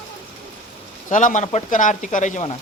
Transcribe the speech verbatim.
चला म्हणा, पटकन आरती करायची म्हणा.